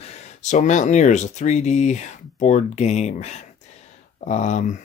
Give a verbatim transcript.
So Mountaineers, a three D board game. Um,